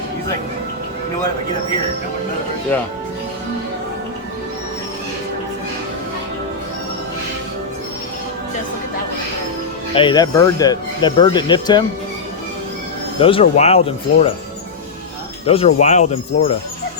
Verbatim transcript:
He's like, you know what, if I get up here, no one knows. Yeah. Just look at that one. Hey, that bird that that bird that nipped him, those are wild in Florida. Huh? Those are wild in Florida.